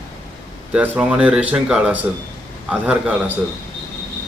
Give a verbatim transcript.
त्याचप्रमाणे ration card असेल, आधार card असेल,